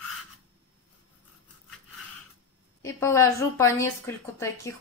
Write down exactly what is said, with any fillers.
И положу по нескольку таких